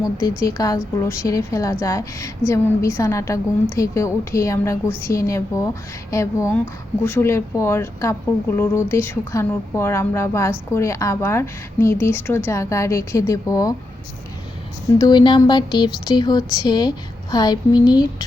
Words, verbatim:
মধ্যে যে কাজগুলো সেরে ফেলা যায়, যেমন বিছানাটা ঘুম থেকে উঠে আমরা গুছিয়ে নেব এবং গোসলের পর কাপড়গুলো রোদে শুকানোর পর আমরা ভাঁজ করে আবার নির্দিষ্ট জায়গায় রেখে দেব। দুই নাম্বার টিপসটি হচ্ছে ফাইভ মিনিট